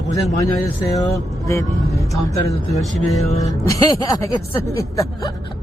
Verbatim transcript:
고생 많이 하셨어요. 네네. 네, 다음 달에도 또 열심히 해요. 네, 알겠습니다.